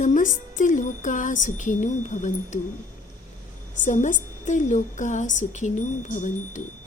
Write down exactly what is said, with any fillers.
समस्त लोका सुखिनो भवन्तु. समस्त लोका सुखिनो भवन्तु.